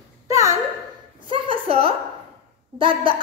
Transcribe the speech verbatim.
Then, Sahasa that the